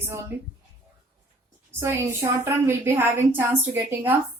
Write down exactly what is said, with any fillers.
only. So in short run we'll be having chance to getting a